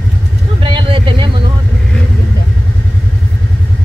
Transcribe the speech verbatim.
Hombre, ya lo detenemos nosotros.